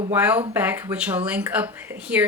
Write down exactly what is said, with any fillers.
a while back, which I'll link up here